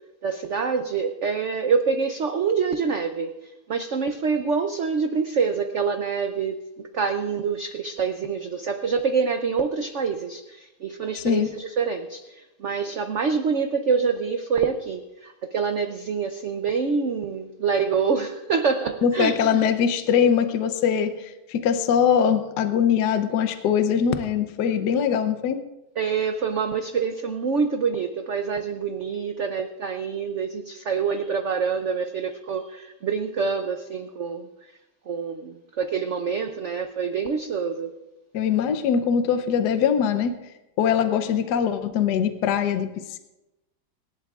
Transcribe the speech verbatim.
da cidade, é, eu peguei só um dia de neve, mas também foi igual o sonho de princesa, aquela neve caindo, os cristalzinhos do céu, porque eu já peguei neve em outros países e foram Sim. experiências diferentes. Mas a mais bonita que eu já vi foi aqui. Aquela nevezinha assim, bem let it go. Não foi aquela neve extrema que você fica só agoniado com as coisas, não é? Foi bem legal, não foi? É, foi uma, uma experiência muito bonita, paisagem bonita, né? Caindo, a gente saiu ali para a varanda, minha filha ficou brincando assim com, com, com aquele momento, né? Foi bem gostoso. Eu imagino como tua filha deve amar, né? Ou ela gosta de calor também, de praia, de piscina.